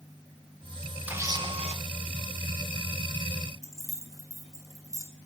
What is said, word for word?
(no speech)